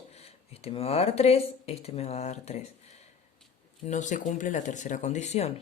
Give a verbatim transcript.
Este me va a dar tres, este me va a dar tres. No se cumple la tercera condición.